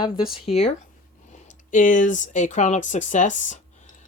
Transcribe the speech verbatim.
have this here is a Crown of Success